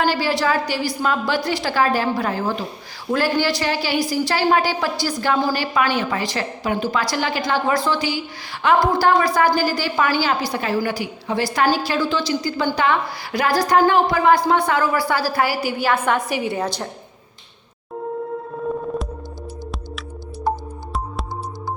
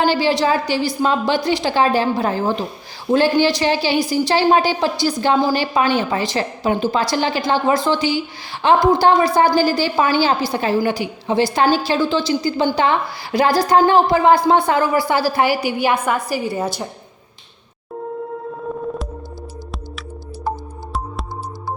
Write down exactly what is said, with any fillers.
અને બે હજાર ત્રેવીસમાં બત્રીસ ટકા ડેમ ભરાયો હતો। ઉલ્લેખનીય છે કે અહીં સિંચાઈ માટે પચીસ ગામોને પાણી અપાય છે, પરંતુ પાછળના કેટલાક વર્ષોથી અપૂરતા વરસાદને લીધે પાણી આપી શકાયું નથી। હવે સ્થાનિક ખેડૂતો ચિંતિત બનતા રાજસ્થાનના ઉપરવાસમાં સારો વરસાદ થાય તેવી આશા સેવી રહ્યા છે।